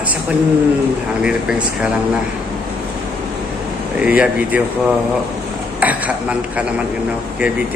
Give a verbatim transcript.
Sa kun niripeng sekarang na iya video ko kaman ka naman gano kaya video